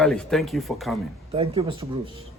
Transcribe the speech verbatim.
Thank you for coming. Thank you, Mister Bruce.